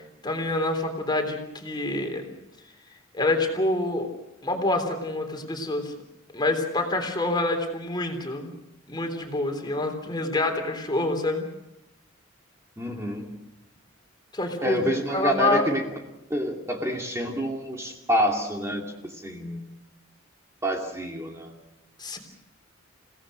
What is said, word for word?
Tem uma menina na faculdade que ela é, tipo, uma bosta com outras pessoas. Mas pra cachorro ela é, tipo, muito, muito de boa, assim. Ela resgata cachorro, sabe? Uhum. Só, tipo, É, eu vejo uma ela galera que meio que tá preenchendo um espaço, né? Tipo assim, vazio, né?